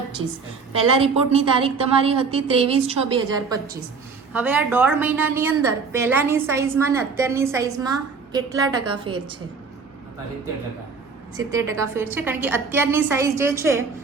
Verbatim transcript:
પચીસ પહેલા રિપોર્ટની તારીખ તમારી હતી ત્રેવીસ છ બે હજાર પચીસ. હવે આ દોઢ મહિનાની અંદર પહેલાની સાઇઝમાં ને અત્યારની સાઇઝમાં કેટલા ટકા ફેર છે? સિત્તેર ટકા સિત્તેર ટકા ફેર છે, કારણ કે અત્યારની સાઇઝ જે છે